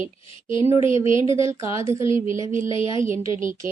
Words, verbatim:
என்னுடைய வேண்டுதல் காதுகளில் விழவில்லையா என்று நீ கே